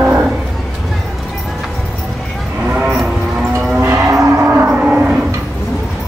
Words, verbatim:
(no speech)